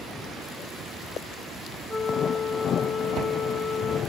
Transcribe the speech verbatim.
(no speech)